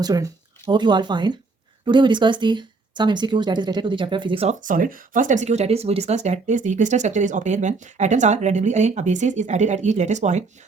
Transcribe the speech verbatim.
Student, hope you all fine. Today we discuss the some M C Qs that is related to the chapter physics of solid. First M C Q that is we discuss that is the crystal structure is obtained when atoms are randomly arranged. A basis is added at each lattice point.